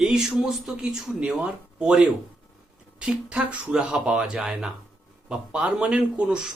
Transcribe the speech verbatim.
এই সমস্ত কিছু নেওয়ার পরেও ঠিকঠাক সুরাহা পাওয়া যায় না বা পার্মানেন্ট কোনো